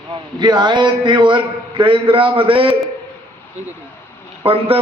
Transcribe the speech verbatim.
जी आहे ती वर केंद्रामध्ये पंत